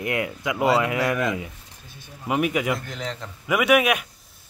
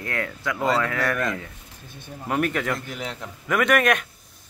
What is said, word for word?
耶，这罗还是你，妈咪个叫，那没对个。